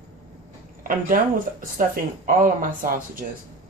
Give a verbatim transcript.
I'm done with stuffing all of my sausages.